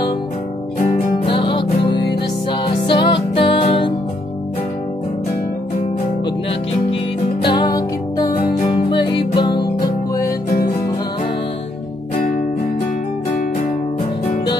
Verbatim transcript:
na ako'y nasasaktan pag nakikita kitang may ibang kakwentuhan.